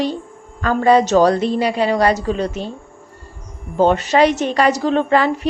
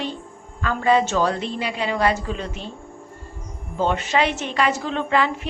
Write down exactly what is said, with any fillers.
আমরা জল দিই না কেন গাছগুলোতে, বর্ষায় যে গাছগুলো প্রাণ